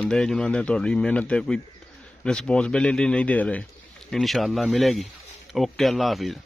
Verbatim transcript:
बंदे जिन्होंने थोड़ी मेहनत कोई रिस्पॉन्सिबिलिटी नहीं दे रहे, इंशाअल्लाह मिलेगी। ओके, अल्लाह हाफिज़।